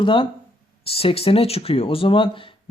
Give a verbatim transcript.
Buradan seksene çıkıyor. O zaman